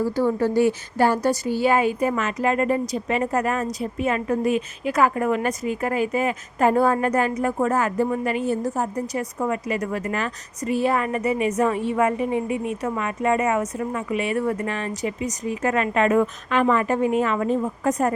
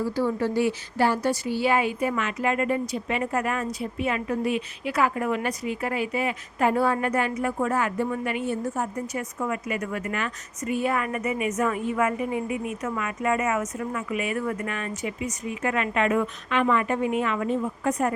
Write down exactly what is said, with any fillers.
జరుగుతూ ఉంటుంది. దాంతో శ్రీయ అయితే మాట్లాడడని చెప్పాను కదా అని చెప్పి అంటుంది. ఇక అక్కడ ఉన్న శ్రీకర్ అయితే తను అన్న దాంట్లో కూడా అర్థం ఉందని ఎందుకు అర్థం చేసుకోవట్లేదు వదిన, శ్రీయ అన్నదే నిజం, ఇవాళ నుండి నీతో మాట్లాడే అవసరం నాకు లేదు వదిన అని చెప్పి శ్రీకర్ అంటాడు. ఆ మాట విని అవని ఒక్కసారి